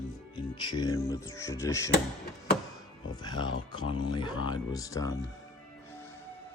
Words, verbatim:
in tune with the tradition of how Connolly hide was done.